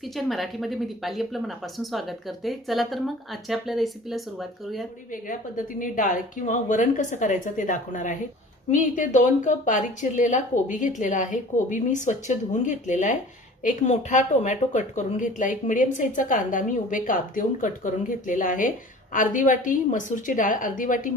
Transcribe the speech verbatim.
Kitchen मराठीमध्ये मी दीपाली आपलं मनापासून स्वागत करते। चला तर मग आजच्या आपल्या रेसिपीला सुरुवात करूया। थोडी वेगळ्या पद्धतीने डाळ किंवा वरण कसं करायचं ते दाखवणार आहे। मी इथे दोन कप बारीक चिरलेला कोबी घेतलेला आहे। कोबी मी स्वच्छ धुवून घेतलेला आहे। एक मोठा टोमॅटो कट करून घेतला। एक मीडियम साईजचा कांदा मी उभे काप देऊन कट करून घेतलेला आहे। अर्धी वाटी मसूरची डाळ, अर्धी वाटी